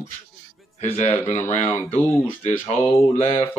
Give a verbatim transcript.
His ass been around dudes this whole last